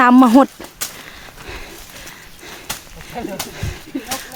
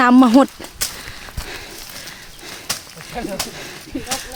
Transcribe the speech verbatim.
ตามมาหด